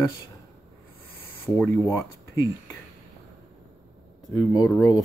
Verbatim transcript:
forty watts peak. Two Motorola